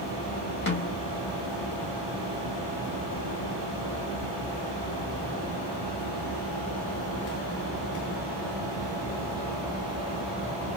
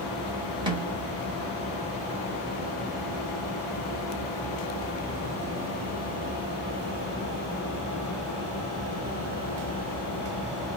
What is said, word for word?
(no speech)